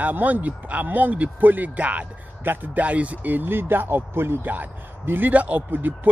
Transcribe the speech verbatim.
among the among the polyguard that there is a leader of polyguard. The leader of the